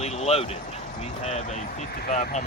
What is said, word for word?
Loaded. We have a fifty-five hundred